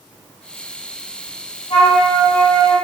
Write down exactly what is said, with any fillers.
(no speech)